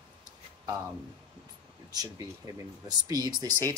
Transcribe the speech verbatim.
um, it should be, I mean, the speeds, they say